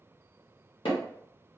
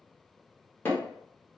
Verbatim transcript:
(no speech)